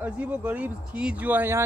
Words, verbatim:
अजीबो गरीब चीज जो है यहाँ